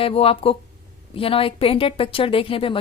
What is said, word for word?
वो आपको you know एक पेंटेड पिक्चर देखने पे